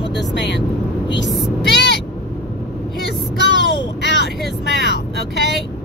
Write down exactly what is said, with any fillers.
with this man. He spit his skull out his mouth, okay?